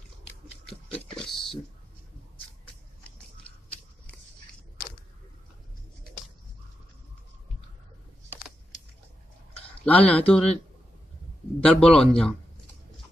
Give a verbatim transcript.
Tapos l'allenatore del Bologna.